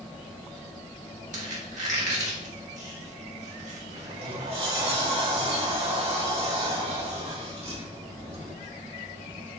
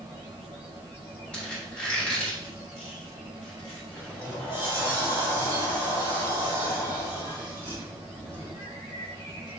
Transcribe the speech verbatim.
(no speech)